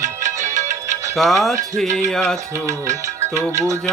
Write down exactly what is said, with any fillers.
কাছে আছো তবু